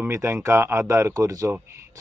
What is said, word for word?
तुमी तांकां आदार करचो।